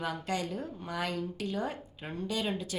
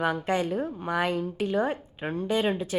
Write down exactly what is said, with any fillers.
వంకాయలు మా ఇంటిలో రెండే రెండు